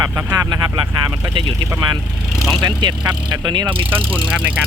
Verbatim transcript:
ปรับสภาพนะครับราคามันก็จะอยู่ที่ประมาณ สองแสนเจ็ดหมื่น ครับแต่ตัวนี้เรามีต้นทุนครับในการ